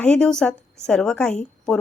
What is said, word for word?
काही दिवसात सर्व काही पूर्ण